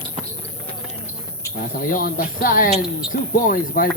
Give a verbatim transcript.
Pasang yon, tasain. Two points by